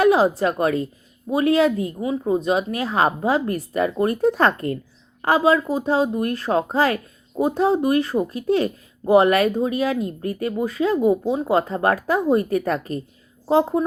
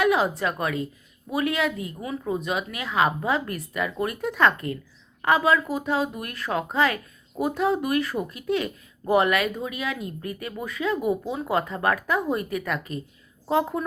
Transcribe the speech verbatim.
লজ্জা করে বলিয়া দ্বিগুণ প্রযত্নে হাবভাব বিস্তার করিতে থাকেন। আবার কোথাও দুই সখায় কোথাও দুই সখীতে গলায় ধরিয়া নিবৃতে বসিয়া গোপন কথাবার্তা হইতে থাকে। কখনো